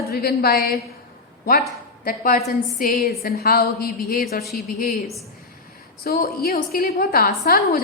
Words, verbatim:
driven by what that person says and how he behaves or she behaves. So ये उसके लिए बहुत आसान हो